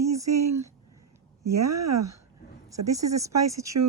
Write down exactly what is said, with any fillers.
Amazing. Yeah. So this is a spicy chew.